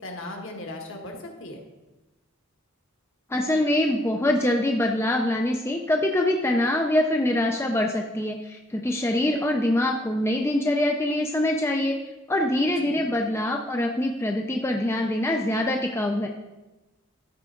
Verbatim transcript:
तनाव या निराशा बढ़ सकती है? असल में बहुत जल्दी बदलाव लाने से कभी-कभी तनाव या फिर निराशा बढ़ सकती है, क्योंकि शरीर और दिमाग को नई दिनचर्या के लिए समय चाहिए और धीरे-धीरे बदलाव और अपनी प्रगति पर ध्यान देना ज्यादा टिकाऊ है।